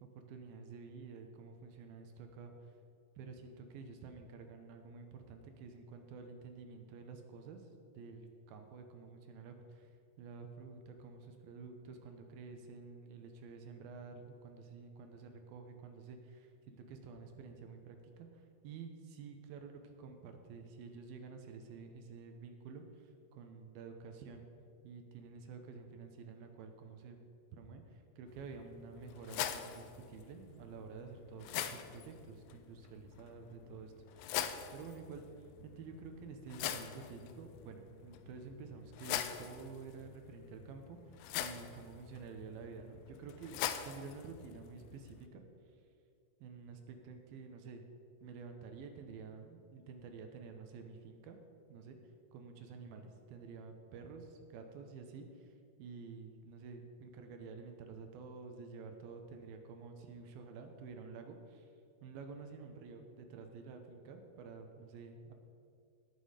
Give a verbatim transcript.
oportunidades de vida y cómo funciona esto acá, pero siento que ellos también cargan algo muy importante que es en cuanto al entendimiento de las cosas, del campo, de cómo funciona la, la fruta, cómo sus productos, cuando crecen, el hecho de sembrar, cuando se, cuando se recoge, cuando se... Siento que es toda una experiencia muy práctica y sí, claro, lo que comparte, si ellos llegan a hacer ese, ese vínculo con la educación y tienen esa educación financiera en la cual cómo se promueve, creo que había una mejora discutible a la hora de hacer todos estos proyectos industrializados de todo esto. Pero bueno, igualmente yo creo que en este hipotético, bueno, entonces empezamos que todo era referente al campo y cómo funcionaría la vida. Yo creo que tendría una rutina muy específica en un aspecto en que, no sé, me levantaría y tendría, intentaría tener, no sé, mi finca, no sé, con muchos animales. Tendría perros, gatos y así, y, no sé, me encargaría de alimentarlos a todos, de llevar todo. Tendría como si, ojalá, tuviera un lago, un lago no sino un río detrás de la finca para, no sé,